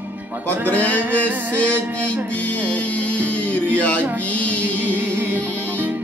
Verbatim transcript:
Παντρεύεσαι την Κυριακή